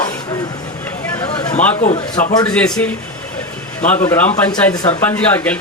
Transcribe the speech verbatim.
మాకు సపోర్ట్ చేసి మాకు గ్రామ పంచాయతీ సర్పంచ్గా గెల్